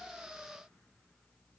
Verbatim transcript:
(no speech)